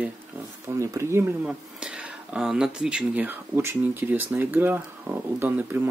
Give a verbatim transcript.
вполне приемлемо. На твичинге очень интересная игра. У данной приманки